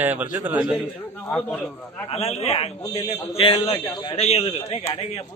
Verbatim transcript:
ಬರ್ತಿದ್ರ